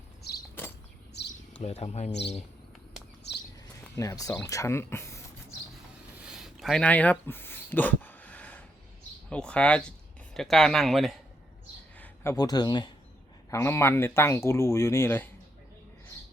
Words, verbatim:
เลยทำให้มีแหนบสองชั้นภายในครับดูลูกค้าจะกล้านั่งไหมเนี่ยถ้าพูดถึงเนี่ยถังน้ำมันเนี่ยตั้งกูรูอยู่นี่เลย